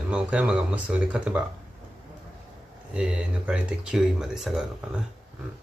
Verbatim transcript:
まあ岡山がもしそれで勝てば、えー、抜かれてきゅういまで下がるのかな。うん